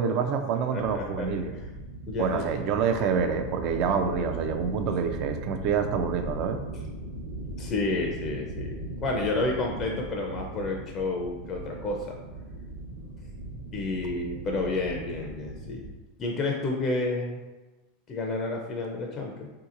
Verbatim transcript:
del Barça jugando contra los juveniles. Yeah. Pues no sé, yo lo dejé de ver, ¿eh? Porque ya me aburría, o sea, llegó un punto que dije, es que me estoy hasta aburriendo, ¿sabes? Sí, sí, sí. Bueno, yo lo vi completo, pero más por el show que otra cosa. Y... pero bien, bien, bien, sí. ¿Quién crees tú que, que ganará la final de la Champions?